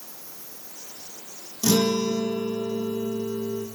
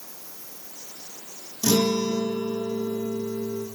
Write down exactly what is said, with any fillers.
(no speech)